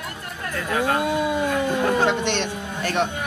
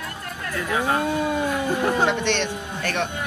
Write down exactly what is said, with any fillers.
Oh.